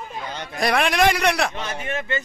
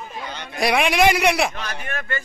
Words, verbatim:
வேணா